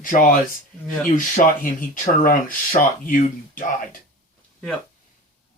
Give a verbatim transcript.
Jaws, yep. you shot him, he turned around and shot you, and you died. Yep.